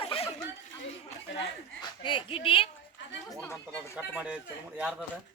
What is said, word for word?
ಗಿಡ್ಡಿ cut ಮಾಡಿ ಯಾರ್ದದ